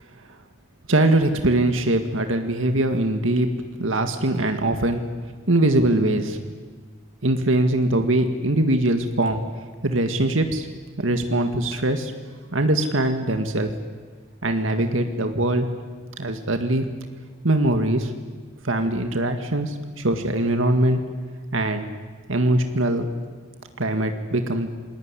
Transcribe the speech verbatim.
Childhood experience shape adult behavior in deep, lasting, and often invisible ways, influencing the way individuals form relationships, respond to stress, understand themselves, and navigate the world as early memories, family interactions, social environment, and emotional climate become